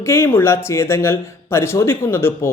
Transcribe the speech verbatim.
ുമുള്ള ഛേദങ്ങൾ പരിശോധിക്കുന്നത് പോലെ